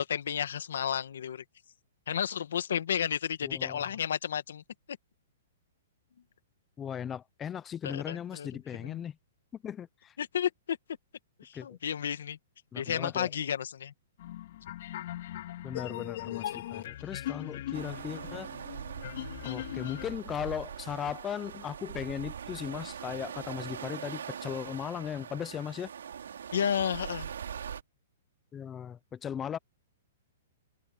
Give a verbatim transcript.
tempenya khas Malang gitu. Karena surplus tempe kan di sini, jadi kayak Wah, olahannya macam-macam. wah enak, enak sih kedengarannya Mas. Jadi pengen nih. Oke, Iya beli sini. enak Biasanya emang banget ya. pagi kan maksudnya. Benar-benar Mas Gifar. Terus kalau kira-kira, oke mungkin kalau sarapan aku pengen itu sih Mas, kayak kata Mas Gifari tadi pecel Malang ya, yang pedas ya Mas ya. Ya, Ya, pecel Malang